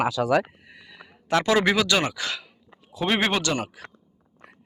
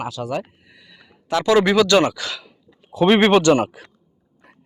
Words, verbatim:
আসা যায়, তারপরও বিপজ্জনক, খুবই বিপজ্জনক।